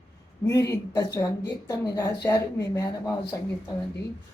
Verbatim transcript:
మీరు ఇంత సంగీతం రాశారు, మీ మేనమావ సంగీతం అది